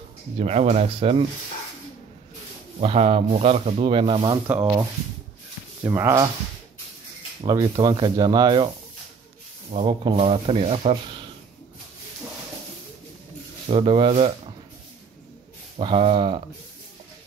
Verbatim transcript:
jimco wanaagsan waxa muuqaalka duubeena maanta oo jimco ah laba iyo tobanka Janaayo laba kun labaatan iyo afar soo dhawaada waxa